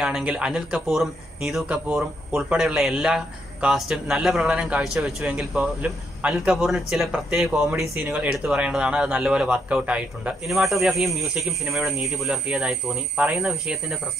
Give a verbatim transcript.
ആണെങ്കിൽ അനിൽ കപൂറും നീതു കപൂറും ഉൾപ്പെടെയുള്ള എല്ലാ കാസ്റ്റും നല്ല പ്രകടനം കാഴ്ചവെച്ചുവെങ്കിൽ പോലും അനിൽ കപൂറിന് ചില പ്രത്യേക കോമഡി സീനുകൾ എടുത്തു പറയേണ്ടതാണ്. അത് നല്ലപോലെ വർക്കൗട്ട് ആയിട്ടുണ്ട്. സിനിമാറ്റോഗ്രാഫിയും മ്യൂസിക്കും സിനിമയുടെ നീതി പുലർത്തിയതായി തോന്നി. പറയുന്ന വിഷയത്തിന്റെ